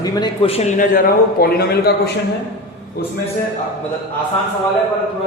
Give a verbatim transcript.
अभी मैंने एक क्वेश्चन लेना जा रहा हूँ, पॉलिनोमियल का क्वेश्चन है। उसमें से मतलब आसान सवाल है पर थोड़ा